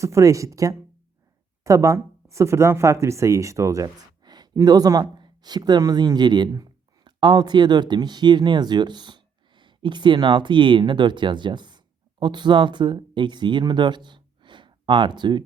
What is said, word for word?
sıfıra eşitken taban sıfırdan farklı bir sayıya eşit olacaktı. Şimdi o zaman şıklarımızı inceleyelim. altıya dört demiş. Yerine yazıyoruz. X yerine altı, Y yerine dört yazacağız. otuz altı eksi yirmi dört artı üç